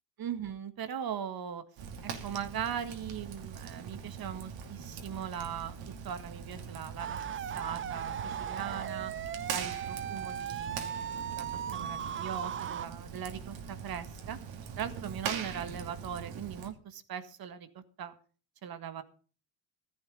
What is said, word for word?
Mh-mh. Però ecco magari, mhmm, ehm, mi piaceva moltissimo la tuttora mi piace la la rosticata siciliana, ha il profumo di mhmm, di una sorta meravigliosa, della della ricotta fresca. Tra l'altro mio nonno era allevatore, quindi molto spesso la ricotta ce la dava